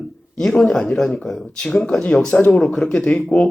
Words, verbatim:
이론이 아니라니까요. 지금까지 역사적으로 그렇게 돼 있고